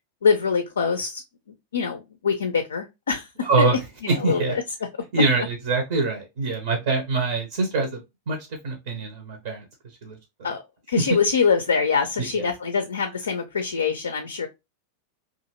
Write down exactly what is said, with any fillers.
live really close, you know, we can bicker, Oh, you know, a little yeah. bit, so You're exactly right. Yeah, my par my sister has a much different opinion of my parents 'cause she lives with them. Oh, 'cause she was she lives there, yeah, so she Yeah. definitely doesn't have the same appreciation, I'm sure